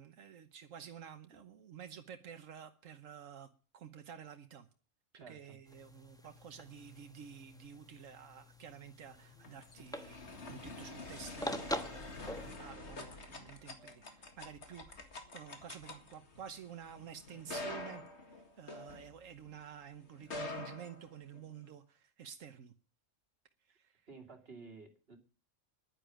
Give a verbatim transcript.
c'è quasi una, un mezzo per, per, per completare la vita, certo. Che è un qualcosa di, di, di, di utile a, chiaramente a, a darti un diritto sul testo in tempi magari più uh, quasi una, una estensione uh, ed una, un ricongiungimento con il mondo esterno. Sì, infatti